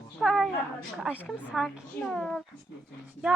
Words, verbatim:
Var ya aşkım sakin ol. Ya